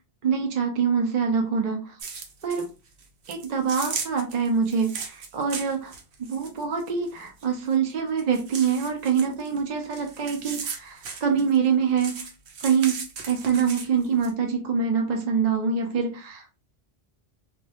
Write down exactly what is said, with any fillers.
नहीं चाहती हूँ उनसे अलग होना, पर एक दबाव सा आता है मुझे। और वो बहुत ही अ, सुलझे हुए व्यक्ति हैं और कहीं न कहीं मुझे ऐसा लगता है कि कमी मेरे में है। कहीं ऐसा ना हो कि उनकी माताजी को मैं ना पसंद आऊँ या फिर